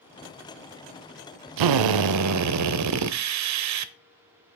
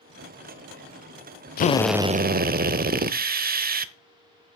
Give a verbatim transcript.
(no speech)